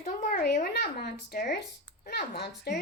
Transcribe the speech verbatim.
Don't worry, we're not monsters. We're not monsters.